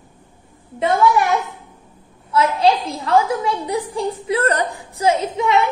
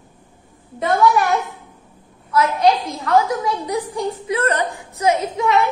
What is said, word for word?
double F or F E. How to make these things plural? So if you haven't